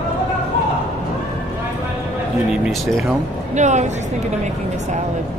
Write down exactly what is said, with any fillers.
You need me to stay at home? No, I was just thinking of making a salad.